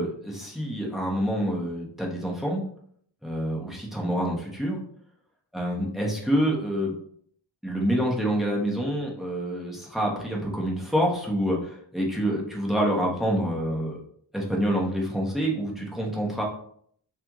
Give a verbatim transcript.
Si à un moment, heu, tu as des enfants, heu, ou si tu en auras dans le futur, hem, est-ce que, heu, le mélange des langues à la maison, heu, sera appris un peu comme une force ou, heu et tu, tu voudras leur apprendre, heu, espagnol, anglais, français ou tu te contenteras?